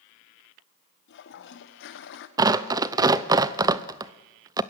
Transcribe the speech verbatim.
(no speech)